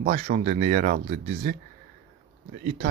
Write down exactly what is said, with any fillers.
başrollerinde yer aldığı dizi İtalya